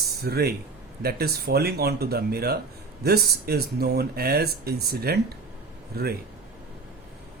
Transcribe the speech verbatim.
ray that is falling onto the mirror, this is known as incident ray.